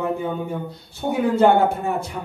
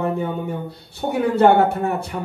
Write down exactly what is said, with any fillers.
아니하며 속이는 자 같으나 참